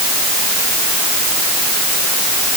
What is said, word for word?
(no speech)